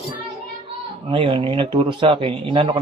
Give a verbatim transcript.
Ngayon, yung nagturo sa akin, inano ko